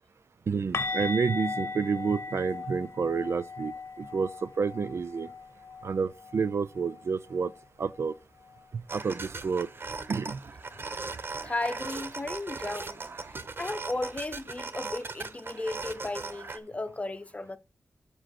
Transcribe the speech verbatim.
Hmm, I made this incredible Thai green curry last week. It was surprisingly easy, and the flavors was just what out of out of this world. Thai green curry, yum. I have always been a bit intimidated by making a curry from a